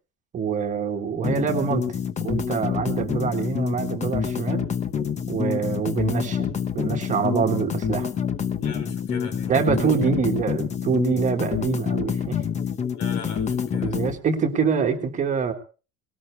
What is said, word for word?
و- وهي لعبة مالتي، وانت معاك دبابة على اليمين وانا معايا دبابة على الشمال، و- وبننشن بننشن على بعض بالأسلحة. لا مش فاكرها دي. لعبة تو دي، تو دي لعبة قديمة أوي. لا لا لا مش فاكرها. اكتب كده اكتب كده